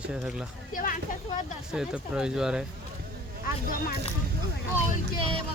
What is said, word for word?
सगळा प्रवेशद्वार आहे.